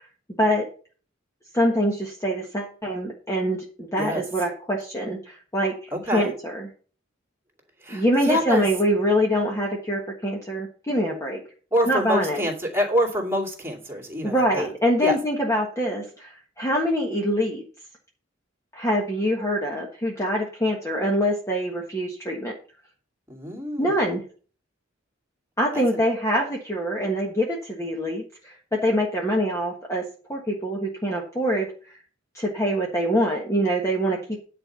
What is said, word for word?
but some things just stay the same, and that is what Yes. I question, like Okay. cancer. You mean to tell me Yes. we really don't have a cure for cancer? Give me a break. Or for Not buying most it. cancer, eh, or for most cancers even at Right, that. and then Yes. think about this, how many elites have you heard of who died of cancer unless they refused treatment? Mm. None. I That's think a they have the cure and they give it to the elites, but they make their money off us poor people who can't afford to pay what they want. You know, they want to keep